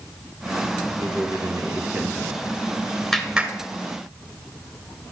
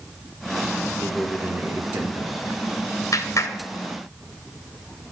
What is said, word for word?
We'll go with the weekend.